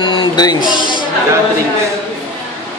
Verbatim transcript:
Drinks. Ya, drinks.